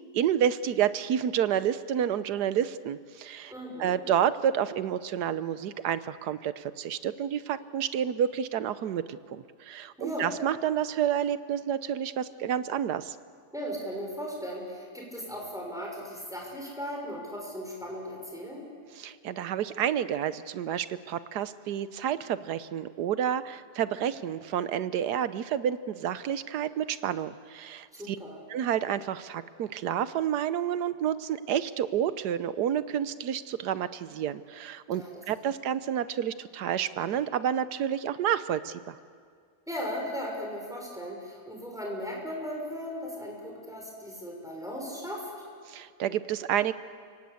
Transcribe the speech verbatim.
investigativen Journalistinnen und Journalisten. Äh, Mhm. dort wird auf emotionale Musik einfach komplett verzichtet und die Fakten stehen wirklich dann auch im Mittelpunkt. Und das Ja. macht dann das Hörerlebnis natürlich was ganz anders. Ja, das kann ich mir vorstellen. Gibt es auch Formate, die sachlich bleiben und trotzdem spannend erzählen? Ja, da habe ich einige, also zum Beispiel Podcasts wie Zeitverbrechen oder Verbrechen von N D R, die verbinden Sachlichkeit mit Spannung. Sie Super. trennen halt einfach Fakten klar von Meinungen und nutzen echte O-Töne, ohne künstlich zu dramatisieren. Und so Alles bleibt das klar. Ganze natürlich total spannend, aber natürlich auch nachvollziehbar. Ja, klar, kann ich mir vorstellen. Und woran merkt man beim Hören, dass ein Podcast diese Balance schafft? Da gibt es einige